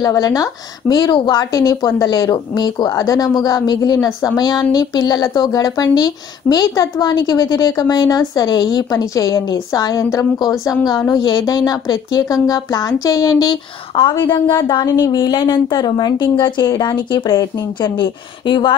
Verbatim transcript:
వలన మీరు వాటిని పొందలేరు. మీకు అదనముగా మిగిలిన సమయాన్ని పిల్లలతో గడపండి. మీ తత్వానికి వ్యతిరేకమైన సరే ఈ పని చేయండి. సాయంత్రం కోసం గాను ఏదైనా ప్రత్యేకంగా ప్లాన్ చేయండి. ఆ విధంగా దానిని వీలైనంత రొమాంటిక్గా చేయడానికి ప్రయత్నించండి. ఇవాళ